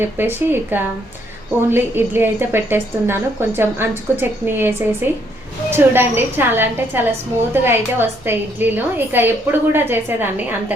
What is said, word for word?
చెప్పేసి ఇక ఓన్లీ ఇడ్లీ అయితే పెట్టేస్తున్నాను. కొంచెం అంచుకు చట్నీ వేసేసి చూడండి, చాలా అంటే చాలా స్మూత్గా అయితే వస్తాయి ఇడ్లీలు. ఇక ఎప్పుడు కూడా చేసేదాన్ని, అంత